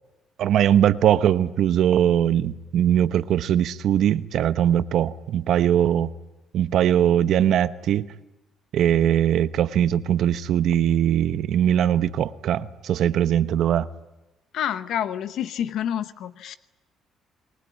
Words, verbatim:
Ormai è un bel po' che ho concluso il, il mio percorso di studi, cioè in realtà un bel po', un paio, un paio di annetti, e che ho finito appunto gli studi in Milano Bicocca, non so se sei presente dov'è. Ah, cavolo, sì, sì, conosco.